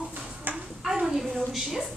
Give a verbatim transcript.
I don't even know who she is.